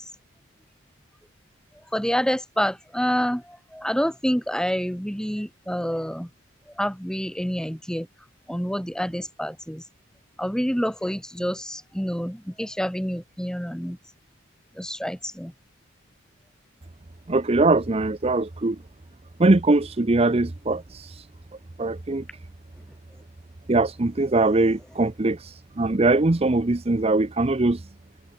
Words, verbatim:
For the hardest part, uh, I don't think I really uh, have really any idea on what the hardest part is. I would really love for you to just, you know, in case you have any opinion on it, just try to. Okay, that was nice. That was good. When it comes to the hardest parts, I think there are some things that are very complex, and there are even some of these things that we cannot just